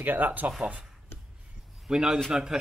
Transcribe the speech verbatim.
to get that top off. We know there's no pressure